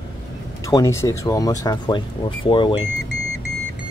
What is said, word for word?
twenty-six, we're almost halfway. We're four away.